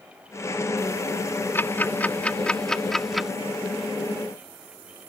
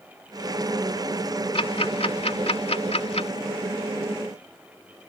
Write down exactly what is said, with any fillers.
(no speech)